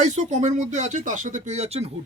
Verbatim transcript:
প্রাইসও কমের মধ্যে আছে, তার সাথে পেয়ে যাচ্ছেন হুড।